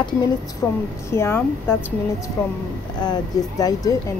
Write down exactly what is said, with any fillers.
thirty minutes from Khiam, thirty minutes from uh, Jezdaide, and